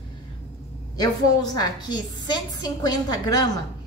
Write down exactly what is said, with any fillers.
Eu vou usar aqui cento e cinquenta gramas